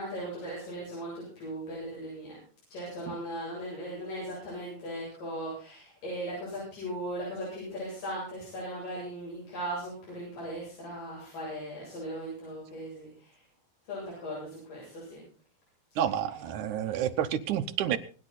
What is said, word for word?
molto belle esperienze molto più belle delle mie. Certo, non, non, è, non è esattamente, ecco, è la cosa più, la cosa più interessante è stare magari in, in casa oppure in palestra a fare sollevamento pesi. Sono d'accordo su questo, sì. No, ma eh, è perché tu, tu metti